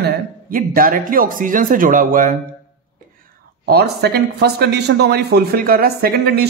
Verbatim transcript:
है ये directly oxygen से जुड़ा हुआ है। और सेकंड फर्स्ट कंडीशन तो हमारी फुलफिल कर रहा है, सेकंड कंडीशन